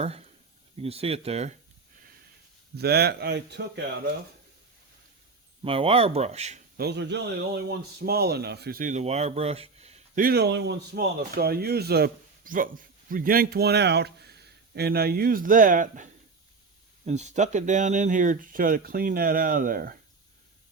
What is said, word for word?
you can see it there, that I took out of my wire brush. Those are generally the only ones small enough. You see the wire brush? These are the only ones small enough. So I use a, yanked one out, and I used that and stuck it down in here to try to clean that out of there.